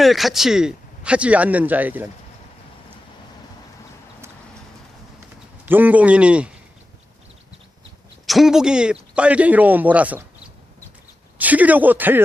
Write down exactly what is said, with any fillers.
같이 하지 않는 자에게는 용공인이 종복이 빨갱이로 몰아서 죽이려고 달라